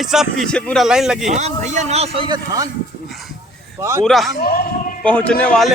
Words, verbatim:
सब पीछे पूरा लाइन लगी है भैया ना सही है धान पूरा पहुंचने वाले